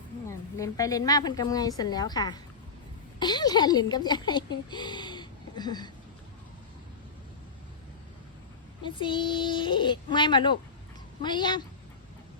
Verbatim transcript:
เล่นไปเล่นมากเพิ่นกระเมยเสร็จแล้วค่ะเล่นเล่นกับยายแม่ซีเมื่อยมาลูกเมื่อยยัง